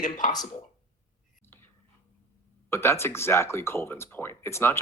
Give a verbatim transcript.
impossible. But that's exactly Colvin's point. It's not just